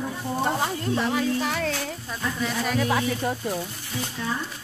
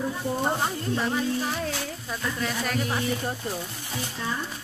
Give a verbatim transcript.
Bawang, bawang kae, sate kresek pasti dodo.